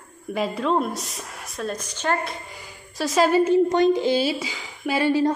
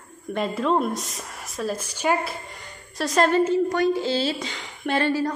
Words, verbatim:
bedrooms. So let's check. So seventeen point eight, meron din ako